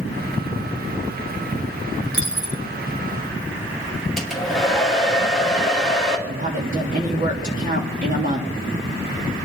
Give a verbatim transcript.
You haven't done any work to count in a line.